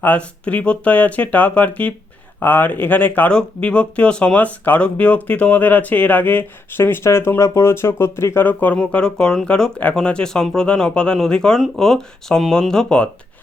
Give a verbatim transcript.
আর স্ত্রী প্রত্যয় আছে টাপ আর কিপ। আর এখানে কারক বিভক্তি ও সমাস। কারক বিভক্তি তোমাদের আছে এর আগে সেমিস্টারে তোমরা পড়েছো কর্তৃকারক, কর্মকারক, করণকারক। এখন আছে সম্প্রদান, অপাদান, অধিকরণ ও সম্বন্ধ পদ।